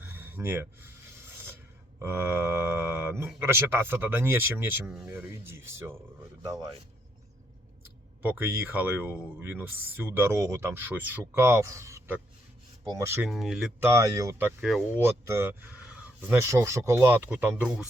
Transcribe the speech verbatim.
Не. А, ну, рассчитаться тогда нечем, нечем. Я говорю, иди, все, говорю, давай. Поки їхали, він всю дорогу там щось шукав, так по машині літає, отаке от. Знайшов шоколадку, там другу